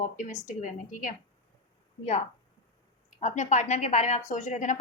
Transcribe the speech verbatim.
Optimistic वे में, ठीक है। या अपने पार्टनर के बारे में आप सोच रहे थे ना,